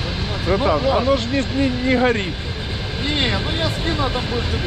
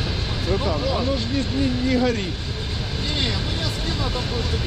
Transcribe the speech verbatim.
Братан, ну, оно же не, не, не горит. Не, ну я скину, а там будет